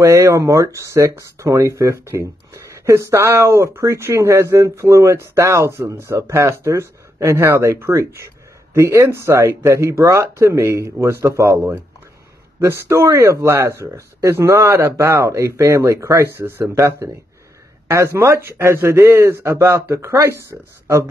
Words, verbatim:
On March sixth, twenty fifteen. His style of preaching has influenced thousands of pastors and how they preach. The insight that he brought to me was the following. The story of Lazarus is not about a family crisis in Bethany, as much as it is about the crisis of